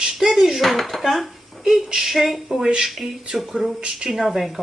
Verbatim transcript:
cztery żółtka i trzy łyżki cukru trzcinowego.